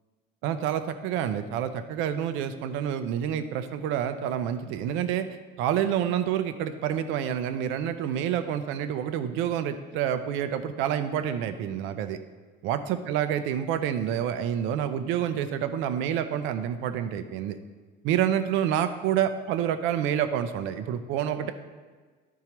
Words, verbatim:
ఆ! చాలా చక్కగా అండి. చాలా చక్కగాను చేసుకుంటాను. నిజంగా ఈ ప్రశ్న కూడా చాలా మంచిది. ఎందుకంటే కాలేజీలో ఉన్నంత వరకు ఇక్కడికి పరిమితం అయ్యాను గానీ మీరన్నట్లు మెయిల్ అకౌంట్స్ అనేటివి ఒకటి ఉద్యోగం రీత్యా పోయేటప్పుడు చాలా ఇంపార్టెంట్ అయిపోయింది నాకది. వాట్సాప్ ఎలాగైతే ఇంపార్టెంట్ అయిందో నాకు ఉద్యోగం చేసేటప్పుడు నా మెయిల్ అకౌంట్ అంత ఇంపార్టెంట్ అయిపోయింది. మీరన్నట్లు నాకు కూడా పలు రకాల మెయిల్ అకౌంట్స్ ఉన్నాయి. ఇప్పుడు ఫోన్ ఒకటే